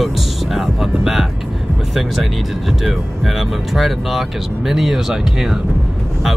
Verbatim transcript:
notes app on the Mac with things I needed to do. And I'm gonna try to knock as many as I can